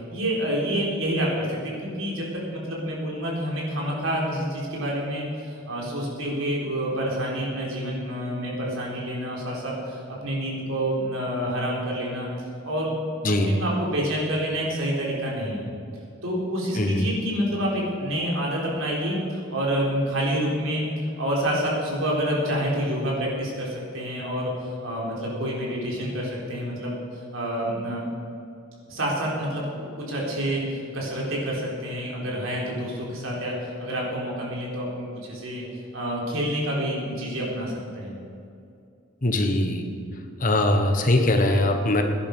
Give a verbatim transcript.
ये अ, ये यही आप कर सकते हैं क्योंकि जब तक मतलब मैं बोलूँगा कि हमें खामख़ा किसी चीज़ के बारे में अ, सोचते हुए अ, परेशानी अपना जीवन अ, में परेशानी लेना और साथ-साथ अपनी नींद को अ, हराम कर लेना और जी। अपने आप को बेचैन कर लेना एक सही तरीका नहीं है। तो कोशिश हुँ, हुँ। कीजिए कि मतलब आप एक नई आदत अपनाइए और अम, खाली रूम में और साथ-साथ सुबह अगर आप चाहें तो योगा प्रैक्टिस कर सकते हैं और अ, मतलब कोई मेडिटेशन कर सकते हैं मतलब अ, न साथ-साथ मतलब कु कुछ अच्छे कसरतें कर सकते हैं, अगर है तो दोस्तों के साथ या अगर आपको मौका मिले तो आप कुछ ऐसे अ, खेलने का भी चीज़ें अपना सकते हैं। जी। अ, सही कह रहे हैं आप मैं